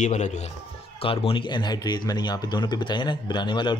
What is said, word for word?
ये वाला जो है कार्बोनिक एनहाइड्रेज मैंने यहाँ पे दोनों पे बताया ना, बनाने वाला और